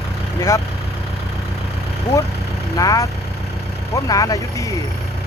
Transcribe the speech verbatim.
นี่ครับบูทหนาความหนาอยู่ที่